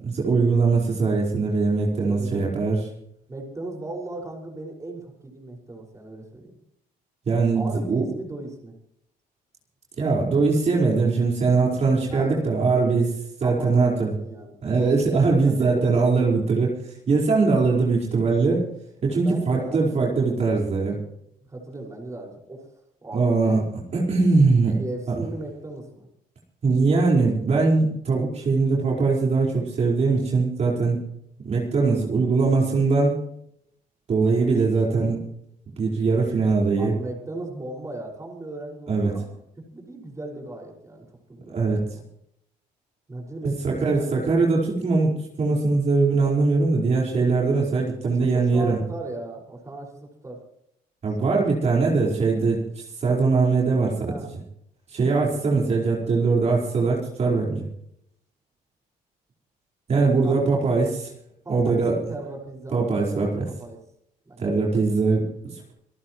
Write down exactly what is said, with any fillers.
Mesela uygulaması sayesinde bile McDonald's şey yapar. McDonald's vallahi kanka benim en çok yediğim McDonald's yani öyle söyleyeyim. Yani o ismi Doris mi? Ya Doris yemedim şimdi sen hatırını çıkardık da Arby's zaten her türlü. Evet Arby's zaten alırdı tırı. Yesem de alırdı büyük ihtimalle. E çünkü Ben farklı farklı bir tarzda ya. katılıyorum bence de abi. Of abi. Aa, K F C mi McDonald's mı? Yani ben tavuk şeyinde Popeyes'i daha çok sevdiğim için zaten McDonald's uygulamasından dolayı bile zaten bir yarı final Abi adayı. McDonald's bomba ya. Tam bir öğrenci Evet, ama kötü de değil güzel de gayet yani. Çok da güzel. evet. Bence de Biz Sakarya, McDonald's Sakarya'da tutmam, tutmamasının sebebini anlamıyorum da diğer şeylerde mesela gittiğimde açılsa yani şu an yerim. tutar ya. O şu an açılsa tutar. Ya var bir tane de şeyde Sultanahmet'te var sadece. Ha. Şeyi açsa mesela caddede orada açsalar tutar bence. Yani burada Abi Popeyes, orada Popeyes mi ga- Terra Pizza mı? Popeyes, Popeyes. Popeyes. Bence de Terra Pizza